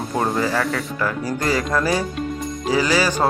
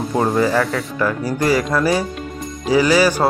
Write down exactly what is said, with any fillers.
পড়বে এক একটা, কিন্তু এখানে এলে সব